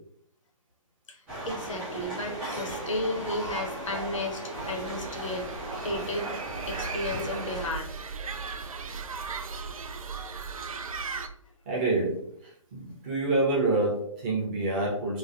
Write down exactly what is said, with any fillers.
Exactly, but still he has unmatched administrative experience in Bihar. Agreed. Do you ever uh, think Bihar could